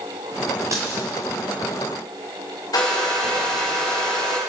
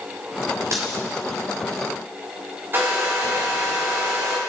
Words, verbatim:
(no speech)